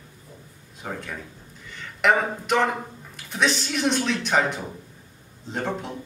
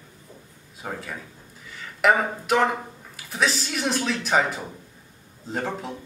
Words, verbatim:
Sorry, Kenny. Um, Don, for this season's league title, Liverpool?